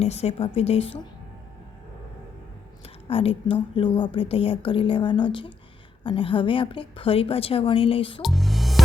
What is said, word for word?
ને શેપ આપી દઈશું। આ રીતનો લૂ આપણે તૈયાર કરી લેવાનો છે અને હવે આપણે ફરી પાછા વણી લઈશું।